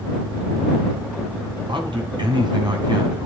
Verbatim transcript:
I will do anything I can